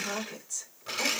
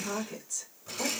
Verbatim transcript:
pockets.